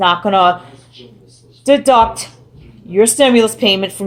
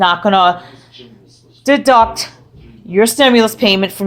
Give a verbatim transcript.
not gonna deduct your stimulus payment from